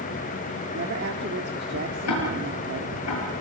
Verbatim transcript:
Never afterwards was Jack seen.